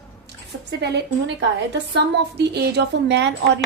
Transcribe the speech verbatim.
सबसे पहले उन्होंने कहा है the some of the age of a man और